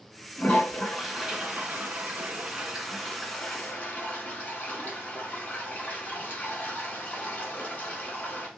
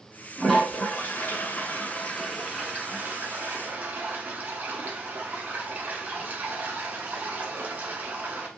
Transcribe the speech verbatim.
(no speech)